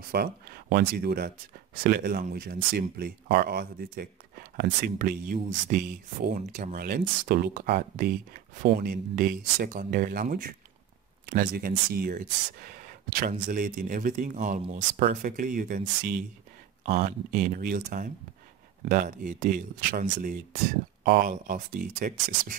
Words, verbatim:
file. Once you do that, select the language and simply, or auto detect, and simply use the phone camera lens to look at the phone in the secondary language. And as you can see here, it's translating everything almost perfectly. You can see on in real time that it will translate all of the text, especially